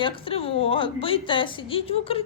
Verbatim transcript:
Як тривога, боїтеся, ідіть в укриття.